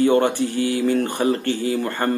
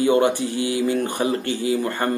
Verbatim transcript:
من خلقه محمد